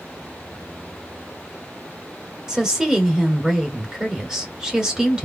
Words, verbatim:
So seeing him brave and courteous, she esteemed him.